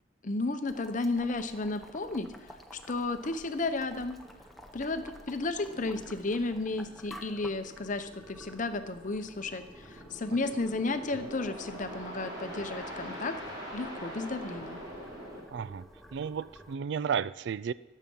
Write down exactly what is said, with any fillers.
Нужно тогда ненавязчиво напомнить, что ты всегда рядом. Прилад- Предложить провести время вместе или сказать, что ты всегда готов выслушать. Совместные занятия тоже всегда помогают поддерживать контакт легко, без давления. Ага. Ну вот мне нравится идея.